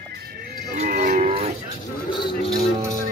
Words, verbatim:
(no speech)